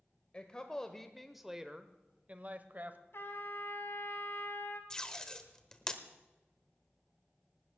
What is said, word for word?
A couple of evenings later in Lifecraft.